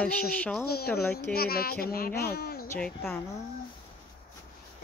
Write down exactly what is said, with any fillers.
số số tôi lấy chơi lấy chơi mua nhau chơi ta nó